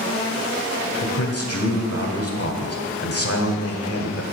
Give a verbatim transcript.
The prince drew them out of his pocket and silently handed them